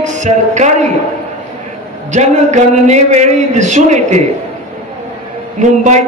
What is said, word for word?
सरकारी जनगणनेवेळी दिसून येते मुंबईत